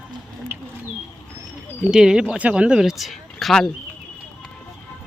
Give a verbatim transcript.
ড্রেনের পচা গন্ধ বেরোচ্ছে। খাল